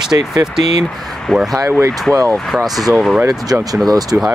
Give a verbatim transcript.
State fifteen, where Highway twelve crosses over right at the junction of those two highways.